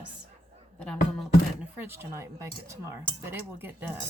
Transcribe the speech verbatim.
this. But I'm going to put it in the fridge tonight and bake it tomorrow. But it will get done.